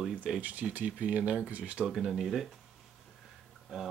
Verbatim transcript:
Leave the H T T P in there because you're still going to need it.